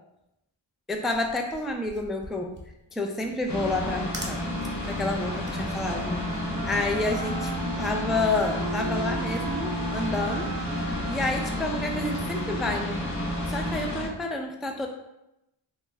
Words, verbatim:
Eu tava até com um amigo meu que eu, que eu sempre vou lá pra, pra aquela rua que eu tinha falado, né? Aí a gente tava, tava lá mesmo, andando. E aí, tipo, é um lugar que a gente sempre vai, né? Só que aí eu tô reparando que tá todo